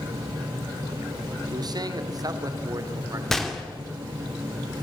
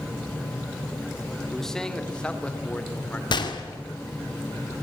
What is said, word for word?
He was saying that the southwest wards were marked